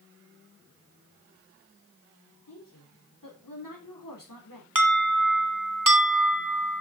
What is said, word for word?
Thank you. But will not your horse want rest?